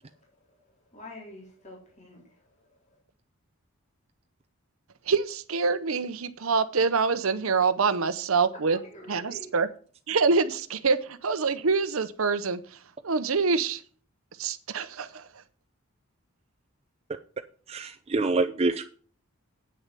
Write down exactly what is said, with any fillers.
Why are you still pink? He scared me. He popped in. I was in here all by myself with oh, Pastor. And it scared. I was like, who is this person? Oh, geez. You don't like the